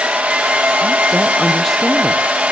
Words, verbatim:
I don't understand it.